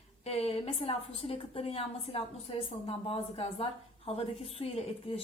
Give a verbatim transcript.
Ee, mesela fosil yakıtların yanmasıyla atmosfere salınan bazı gazlar havadaki su ile etkileşiyor.